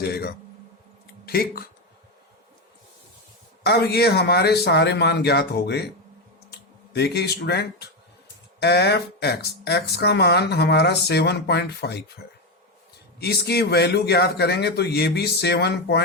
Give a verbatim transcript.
जाएगा। ठीक, अब ये हमारे सारे मान ज्ञात हो गए। देखिए स्टूडेंट, एफ एक्स एक्स का मान हमारा सेवन पॉइंट फाइव है, इसकी वैल्यू ज्ञात करेंगे तो ये भी सेवन